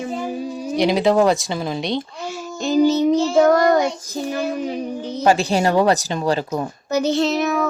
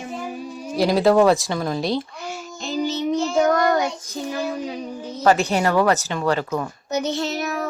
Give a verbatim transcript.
ఎనిమిదవ వచనము నుండి ఎనిమిదవ వచనము నుండి పదిహేనవ వచనం వరకు పదిహేనవ